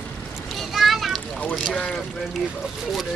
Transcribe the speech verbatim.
I was here maybe about four days.